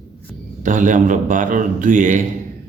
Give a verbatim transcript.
তাহলে আমরা বারোর দুইয়ে